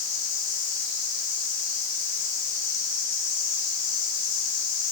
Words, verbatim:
(no speech)